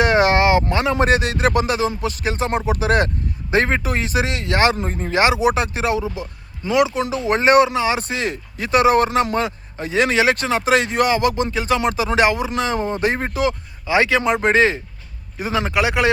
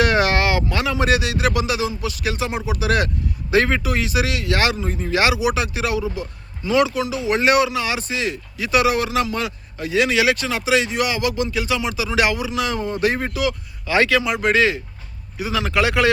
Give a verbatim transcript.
ಮಾನ ಮರ್ಯಾದೆ ಇದ್ದರೆ ಬಂದು ಅದು ಒಂದು ಫಸ್ಟ್ ಕೆಲಸ ಮಾಡಿಕೊಡ್ತಾರೆ. ದಯವಿಟ್ಟು ಈ ಸರಿ ಯಾರು ನೀವು ಯಾರು ಓಟ್ ಹಾಕ್ತೀರಾ ಅವರು ನೋಡಿಕೊಂಡು ಒಳ್ಳೆಯವ್ರನ್ನ ಆರಿಸಿ. ಈ ಥರವ್ರನ್ನ ಮ ಏನು ಎಲೆಕ್ಷನ್ ಹತ್ರ ಇದೆಯೋ ಅವಾಗ ಬಂದು ಕೆಲಸ ಮಾಡ್ತಾರೆ ನೋಡಿ, ಅವ್ರನ್ನ ದಯವಿಟ್ಟು ಆಯ್ಕೆ ಮಾಡಬೇಡಿ. ಇದು ನನ್ನ ಕಳೆ ಕಳೆ